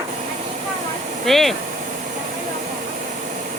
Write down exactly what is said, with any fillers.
นี่